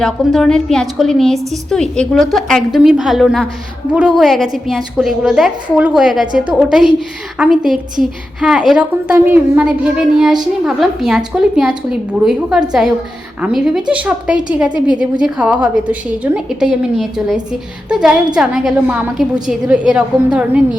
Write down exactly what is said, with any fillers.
এরকম ধরনের পেঁয়াজকলি নিয়ে এসেছিস তুই, এগুলো তো একদমই ভালো না, বুড়ো হয়ে গেছে পেঁয়াজকলিগুলো, দেখ ফুল হয়ে গেছে। তো ওটাই আমি দেখছি। হ্যাঁ, এরকম তো আমি মানে ভেবে নিয়ে আসিনি, ভাবলাম পেঁয়াজকলি পেঁয়াজকলি বুড়োই হোক আর যাই হোক, আমি ভেবেছি সবটাই ঠিক আছে, ভেজে ভুজে খাওয়া হবে, তো সেই জন্য এটাই আমি নিয়ে চলে এসেছি। তো যাই হোক, জানা গেল, মা আমাকে বুঝিয়ে দিল এরকম ধরনের